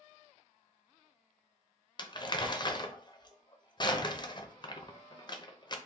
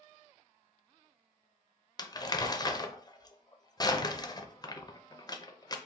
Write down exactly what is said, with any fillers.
(no speech)